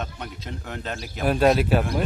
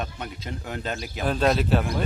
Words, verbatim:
yapmak için önderlik yapmak. Önderlik yapmak.